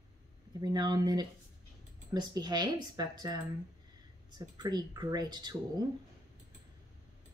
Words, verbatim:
Every now and then it misbehaves, but um, it's a pretty great tool.